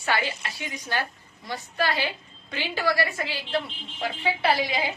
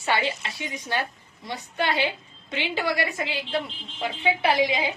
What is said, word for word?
साडी अशी दिसणार, मस्त आहे. प्रिंट वगैरे सगळी एकदम परफेक्ट आलेली आहे.